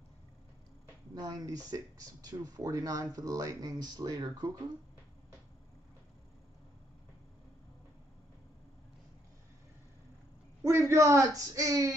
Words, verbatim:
ninety-six, two forty-nine for the Lightning, Slater Koekkoek. We've got a